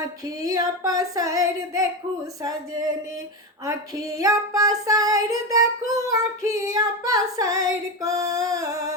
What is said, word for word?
अखिया पसार देखू सजनी अखिया पसार देखू अखिया पसार को